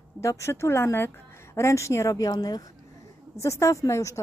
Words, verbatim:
do przytulanek ręcznie robionych. Zostawmy już to